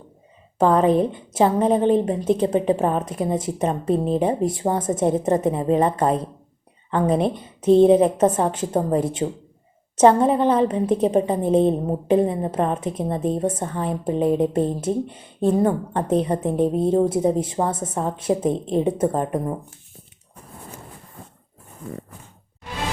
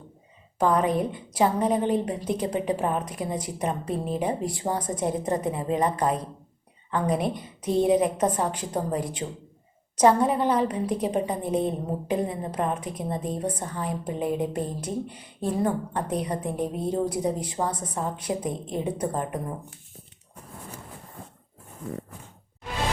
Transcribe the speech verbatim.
പാറയിൽ ചങ്ങലകളിൽ ബന്ധിക്കപ്പെട്ട് പ്രാർത്ഥിക്കുന്ന ചിത്രം പിന്നീട് വിശ്വാസ ചരിത്രത്തിന് വിളക്കായി. അങ്ങനെ ധീര രക്തസാക്ഷിത്വം വരിച്ചു. ചങ്ങലകളാൽ ബന്ധിക്കപ്പെട്ട നിലയിൽ മുട്ടിൽ നിന്ന് പ്രാർത്ഥിക്കുന്ന ദൈവസഹായം പിള്ളയുടെ പെയിൻറ്റിംഗ് ഇന്നും അദ്ദേഹത്തിൻ്റെ വീരോചിത വിശ്വാസ സാക്ഷ്യത്തെ എടുത്തുകാട്ടുന്നു.